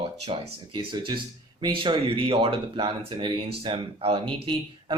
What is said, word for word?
choice. Okay, so just make sure you reorder the planets and arrange them uh, neatly. And